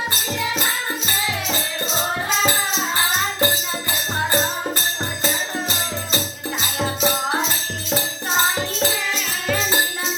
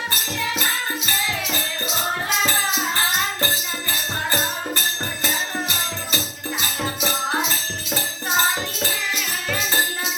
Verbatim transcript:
(no speech)